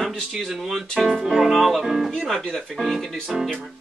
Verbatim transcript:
I'm just using one, two, four on all of them. You don't have to do that figure. You can do something different.